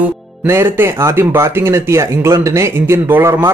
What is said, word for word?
നേരത്തെ ആദ്യം ബാറ്റിംഗിനെത്തിയ ഇംഗ്ലണ്ടിനെ ഇന്ത്യൻ ബൌളർമാർ